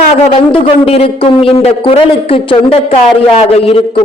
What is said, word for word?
வந்து கொண்டிருக்கும் இந்த குரலுக்கு சொந்தக்காரியாக இருக்கும்